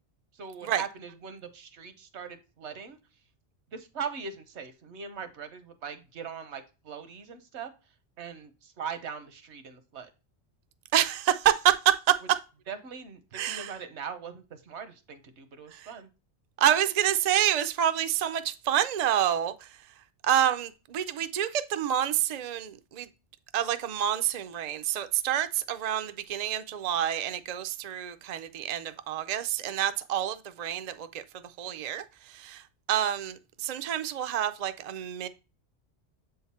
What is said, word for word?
So what right. happened is when the streets started flooding, this probably isn't safe. Me and my brothers would like get on like floaties and stuff and slide down the street in the flood. Which definitely, thinking about it now, wasn't the smartest thing to do, but it was fun. I was gonna say it was probably so much fun though. Um, we we do get the monsoon. We uh, like a monsoon rain, so it starts around the beginning of July and it goes through kind of the end of August, and that's all of the rain that we'll get for the whole year. Um, sometimes we'll have like a mid